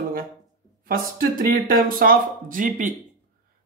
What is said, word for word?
சொல்லுங்க. First three terms of GB